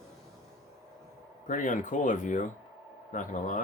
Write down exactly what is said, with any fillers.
Pretty uncool of you, not gonna lie.